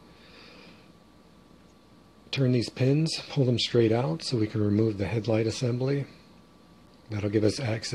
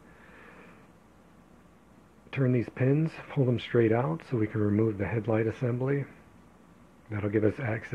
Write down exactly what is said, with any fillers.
Turn these pins, pull them straight out so we can remove the headlight assembly. That'll give us access